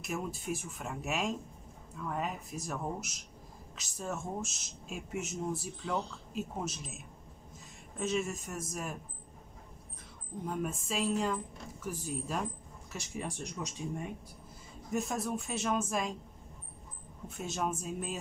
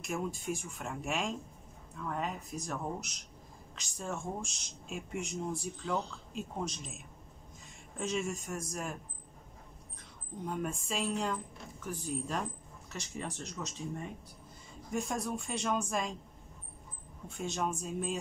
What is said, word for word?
que é onde fiz o franguinho, não é? Fiz arroz, que este arroz e pus num ziploc e congelei. Hoje eu vou fazer uma massinha cozida, que as crianças gostem muito. Vou fazer um feijãozinho, um feijãozinho meio